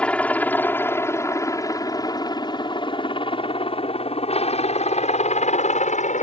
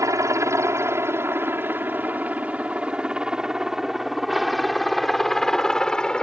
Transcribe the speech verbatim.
(no speech)